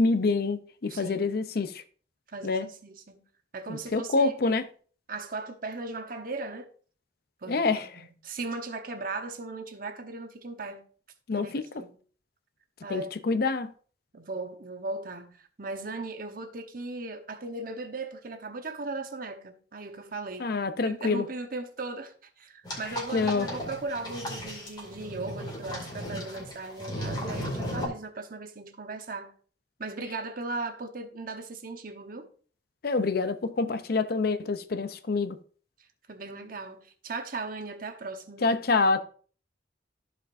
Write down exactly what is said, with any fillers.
dormir bem e fazer Sim. exercício. Fazer né? exercício. É como o se seu fosse corpo, né? As quatro pernas de uma cadeira, né? Porque é. Se uma tiver quebrada, se uma não tiver, a cadeira não fica em pé. Não fica. Você ah, tem que te cuidar. Vou, vou voltar. Mas, Anne, eu vou ter que atender meu bebê, porque ele acabou de acordar da soneca. Aí o que eu falei. Ah, tranquilo. Eu o tempo todo. Mas eu vou, eu vou procurar algum vídeo de, de, de yoga, de pilates pra fazer mensagem. Eu vou fazer isso na próxima vez que a gente conversar. Mas obrigada pela, por ter me dado esse incentivo, viu? É, obrigada por compartilhar também as tuas experiências comigo. Foi bem legal. Tchau, tchau, Anne. Até a próxima. Tchau, tchau.